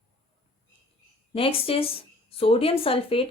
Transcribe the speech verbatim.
Next is sodium sulfate